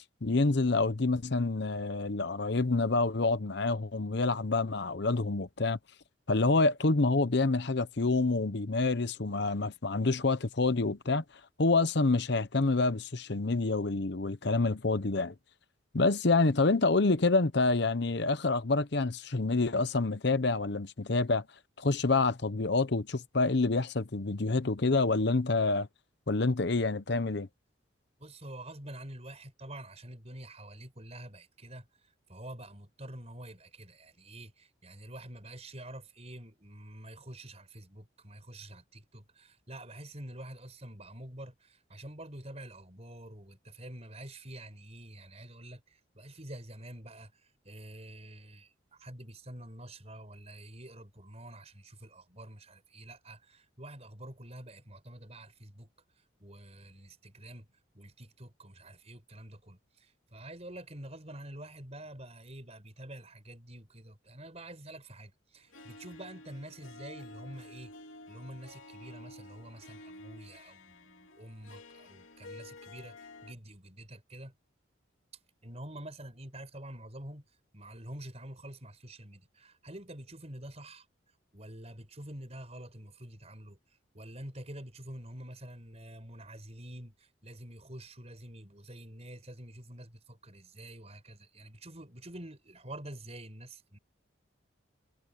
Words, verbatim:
ينزل او دي مثلا آه، لقرايبنا بقى ويقعد معاهم ويلعب بقى مع اولادهم وبتاع. فاللي هو طول ما هو بيعمل حاجة في يومه وبيمارس وما ما ما عندوش وقت فاضي وبتاع، هو اصلا مش هيهتم بقى بالسوشيال ميديا وبال... والكلام الفاضي ده يعني. بس يعني طب انت قول لي كده، انت يعني اخر اخبارك ايه عن السوشيال ميديا؟ اصلا متابع ولا مش متابع؟ تخش بقى على التطبيقات وتشوف بقى ايه اللي بيحصل في الفيديوهات وكده، ولا انت ولا انت ايه يعني بتعمل ايه؟ بص، هو غصب عن الواحد طبعا عشان الدنيا حواليه كلها بقت كده، فهو بقى مضطر ان هو يبقى كده. يعني ايه؟ يعني الواحد ما بقاش يعرف ايه م- ما يخشش على الفيسبوك، ما يخشش على التيك توك. لا، بحس ان الواحد اصلا بقى مجبر عشان برضه يتابع الاخبار. وانت فاهم، ما بقاش فيه يعني ايه، يعني عايز اقول لك ما بقاش فيه زي زمان بقى. إيه، حد بيستنى النشرة ولا يقرا الجورنال عشان يشوف الاخبار، مش عارف ايه. لا، الواحد اخباره كلها بقت معتمدة بقى على الفيسبوك والانستجرام والتيك توك ومش عارف ايه والكلام ده كله. فعايز اقول لك ان غصبا عن الواحد بقى بقى ايه بقى بيتابع الحاجات دي وكده وبتاع. انا بقى عايز اسالك في حاجه. بتشوف بقى انت الناس ازاي، اللي هم ايه، اللي هم الناس الكبيره مثلا، اللي هو مثلا ابويا او امك او كان الناس الكبيره، جدي وجدتك كده، ان هم مثلا ايه، انت عارف طبعا معظمهم ما لهمش تعامل خالص مع السوشيال ميديا. هل انت بتشوف ان ده صح، ولا بتشوف ان ده غلط المفروض يتعاملوا؟ ولا انت كده بتشوفهم ان هم مثلا آه، منعزلين، لازم يخشوا، لازم يبقوا زي الناس، لازم يشوفوا الناس بتفكر ازاي وهكذا؟ يعني بتشوف بتشوف ان الحوار ده ازاي الناس؟